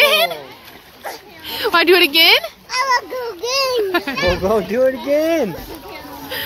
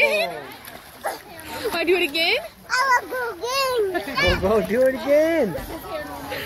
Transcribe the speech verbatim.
Want to do it again? I want to go again. Go, go, do it again.